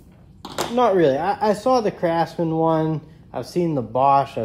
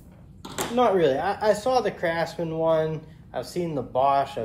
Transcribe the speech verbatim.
Not really. I, I saw the Craftsman one. I've seen the Bosch.